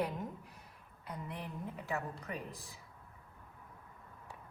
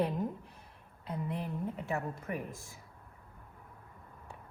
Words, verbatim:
and then a double press.